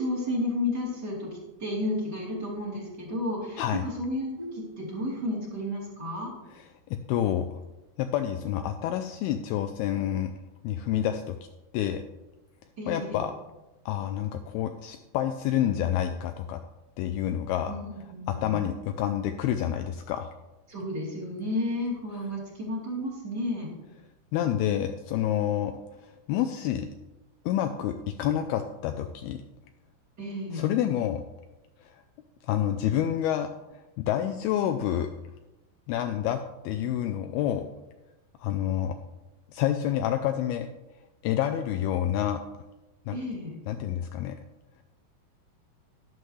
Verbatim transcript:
調整に踏み出す時って勇気がいると思うんですけど、なんかはい。そういう時ってどういう風に作りますか？えっと、やっぱりその新しい挑戦に踏み出す時って、えま、やっえ。ぱ、ああ、なんかこう失敗するんじゃないかとかっていうのうがん。頭に浮かんでくるじゃないですか。そうですよね。不安がつきまといますね。なんで、その、もしうまくいかなかった時、えそれでえ。も、あの、自分が大丈夫なんだっていうのを、あの、最初にあらかじめ得られるような、なえんえ。なんて言うんですかね。